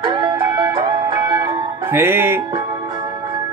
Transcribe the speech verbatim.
Hey.